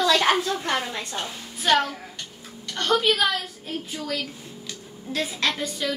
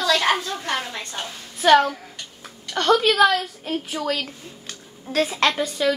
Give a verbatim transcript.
Like, I'm so proud of myself. So, I hope you guys enjoyed this episode.